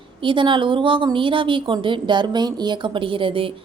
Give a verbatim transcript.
இதனால் உருவாகும் நீராவியை கொண்டு டர்பைன் இயக்கப்படுகிறது.